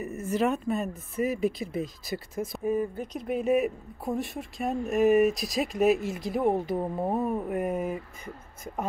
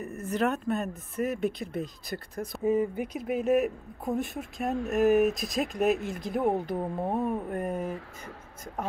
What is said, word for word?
Ziraat mühendisi Bekir Bey çıktı. Bekir Bey ile konuşurken çiçekle ilgili olduğumu